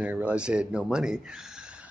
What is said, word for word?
I realized they had no money.